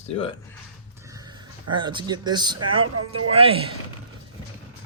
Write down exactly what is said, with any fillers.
Let's do it. All right, let's get this out of the way.